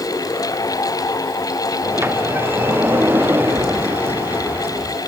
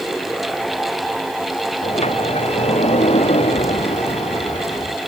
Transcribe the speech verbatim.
(no speech)